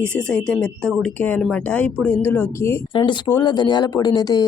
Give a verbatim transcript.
Pieces అయితే మెత్తగా ఉడికాయి అనమాట. ఇప్పుడు ఇందులోకి రెండు స్పూన్ల ధనియాల పొడిని అయితే